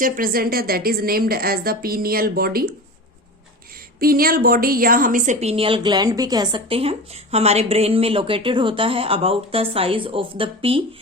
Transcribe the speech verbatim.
Present है, that is named as the pineal body. Pineal body या हम इसे पीनियल ग्लैंड भी कह सकते हैं, हमारे ब्रेन में लोकेटेड होता है, about the size of the P.